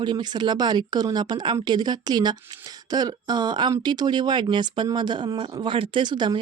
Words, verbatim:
थोडी मिक्सरला बारीक करून आपण आमटीत घातली ना तर आमटी थोडी वाढण्यास पण मद वाढते सुद्धा. म्हणजे